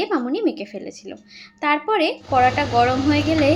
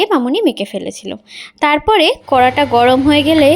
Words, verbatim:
মামুনি মেখে ফেলেছিল। তারপরে কড়াটা গরম হয়ে গেলে